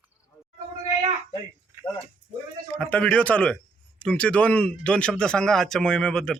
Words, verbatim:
आता व्हिडिओ चालू आहे, तुमचे दोन दोन शब्द सांगा आजच्या मोहिमेबद्दल.